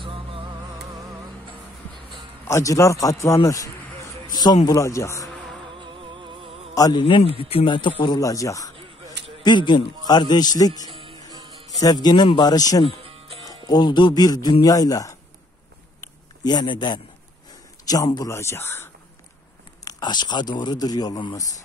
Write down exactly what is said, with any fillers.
Acılar katlanır, son bulacak. Ali'nin hükümeti kurulacak. Bir gün kardeşlik, sevginin, barışın olduğu bir dünyayla yeniden can bulacak. Aşka doğrudur yolumuz.